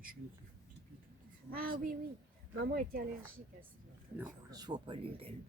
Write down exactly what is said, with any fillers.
Ah oui, oui. Maman était allergique à ça. Non, je ne vois pas l'huile d'olive.